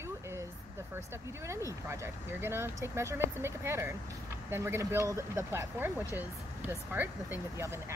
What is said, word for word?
is the first step you do in any project. You're gonna take measurements and make a pattern. Then we're gonna build the platform, which is this part, the thing that the oven